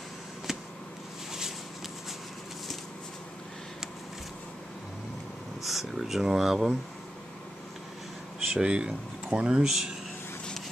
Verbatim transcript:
It's the original album. Show you the corners.